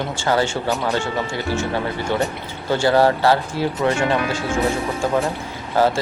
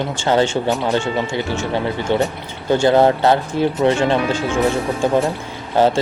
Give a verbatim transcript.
হচ্ছে আড়াইশো গ্রাম আড়াইশো গ্রাম থেকে তিনশো গ্রামের ভিতরে। তো যারা টার্কির প্রয়োজনে আমাদের সাথে যোগাযোগ করতে পারেন।